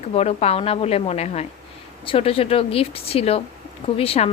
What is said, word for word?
বড় পাওনা বলে মনে হয়। ছোট ছোট গিফট ছিল, খুবই সামান্য।